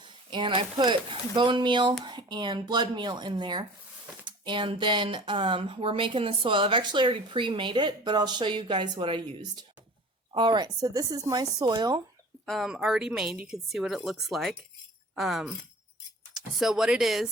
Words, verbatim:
and I put bone meal and blood meal in there. And then um, we're making the soil. I've actually already pre-made it, but I'll show you guys what I used. All right, so this is my soil um, already made. You can see what it looks like. Um, so what it is,